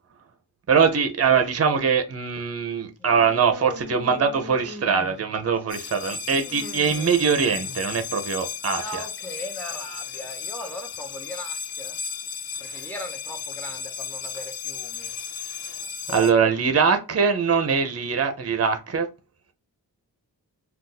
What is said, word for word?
Però ti, allora, diciamo che, mh, allora no, forse ti ho mandato fuori strada, ti ho mandato fuori strada. È, di- è in Medio Oriente, non è proprio Ah, Asia. ok, in Arabia. Io allora provo l'Iraq, perché l'Iran è troppo grande per non avere fiumi. Allora, l'Iraq non è l'Ira- l'Iraq,